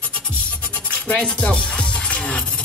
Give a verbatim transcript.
Presto.